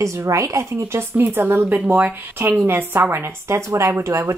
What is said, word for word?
is right. I think it just needs a little bit more tanginess, sourness. That's what I would do. I would